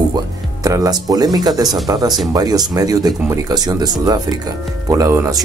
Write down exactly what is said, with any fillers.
Cuba. Tras las polémicas desatadas en varios medios de comunicación de Sudáfrica por la donación